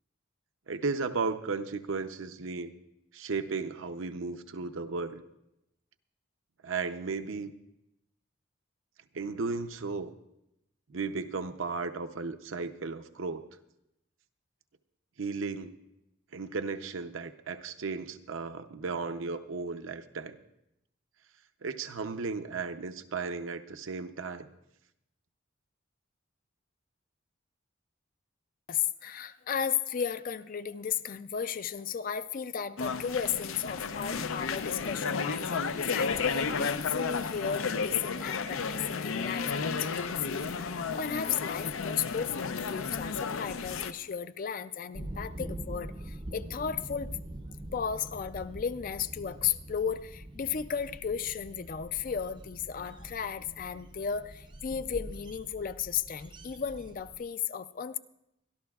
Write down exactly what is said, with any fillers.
It is about consequently shaping how we move through the world. And maybe in doing so, we become part of a cycle of growth, healing, and connection that extends uh, beyond your own lifetime. It's humbling and inspiring at the same time. Yes. As we are concluding this conversation, so I feel that the true essence of our, our discussion is actually mindfully here, witnessing and practicing life experiences. Perhaps life most profound gives us subtitles, a shared glance, an empathic word, a thoughtful pause, or the willingness to explore difficult questions without fear. These are threads and they weave a meaningful existence, even in the face of uncertainty